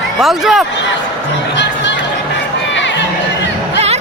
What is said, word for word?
Balcok.